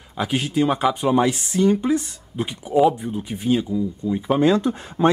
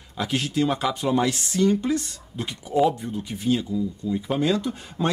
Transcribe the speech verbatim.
Aqui a gente tem uma cápsula mais simples, do que óbvio do que vinha com, com o equipamento, mas